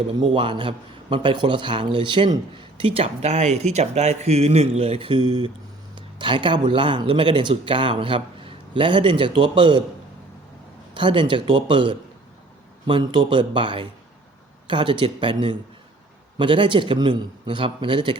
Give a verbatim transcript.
แบบเมื่อวานนะครับมันไปคนละทางเลยเช่นที่จับได้ที่จับได้คือหนึ่งเลยคือท้ายเก้าบนล่างหรือไม่ก็เด่นสุดเก้านะครับและถ้าเด่นจากตัวเปิดถ้าเด่นจากตัวเปิดมันตัวเปิดบ่ายเก้าจะเจ็ดแปดหนึ่งมันจะได้เจ็ดกับหนึ่งนะครับมันจะได้เจ็ด